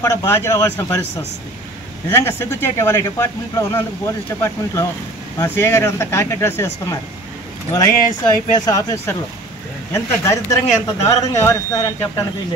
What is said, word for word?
కూడా బాధ్యత అవ్వాల్సిన పరిస్థితి వస్తుంది. నిజంగా సిగ్గుచేటు ఇవాళ డిపార్ట్మెంట్లో ఉన్నందుకు పోలీస్ డిపార్ట్మెంట్లో మా సీఏ గారు అంతా కాకి డ్రెస్ వేసుకున్నారు. ఇవాళ ఐఏఎస్ ఐపీఎస్ ఆఫీసర్లు ఎంత దరిద్రంగా ఎంత దారుణంగా వ్యవహరిస్తున్నారని చెప్పడానికి